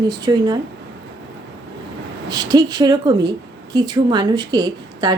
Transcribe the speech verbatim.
নিশ্চয়ই নয়। ঠিক সেরকমই কিছু মানুষকে তার